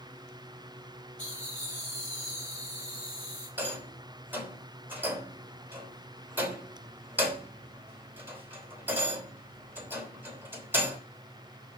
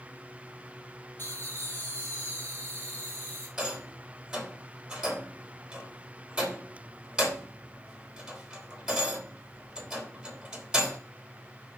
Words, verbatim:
(no speech)